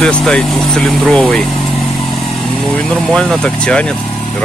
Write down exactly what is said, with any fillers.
ставить двухцилиндровый. Ну и нормально так тянет.